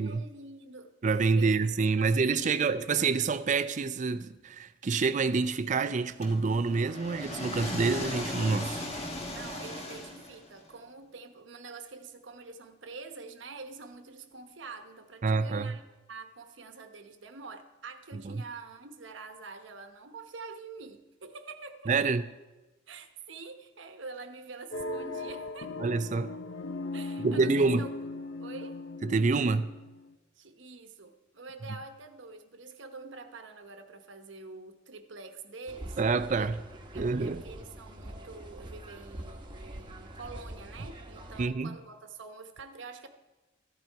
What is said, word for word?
Pra vender, assim. Mas eles chegam, tipo assim, eles são pets eh, que chegam a identificar a gente como dono mesmo, eles no canto deles, a gente no nosso. Não, ele identifica com o tempo, um negócio que eles, como eles são presas, né? Eles são muito desconfiados. Então, para te Ah, tá. ganhar a confiança deles demora. A que eu Uhum. tinha antes era a Zaja, ela não confiava em mim. Sério? Sim, é, quando ela me via, ela se escondia. Olha só. Você Eu não teve sei se uma? eu. Oi? Você teve uma? Isso. O ideal é ter dois. Por isso que eu tô me preparando agora para fazer o triplex deles, Ah, tá. que é porque Uhum. eles são muito. Vivem em colônia, né? Então, quando Uhum. bota só um, fica três. Eu acho que é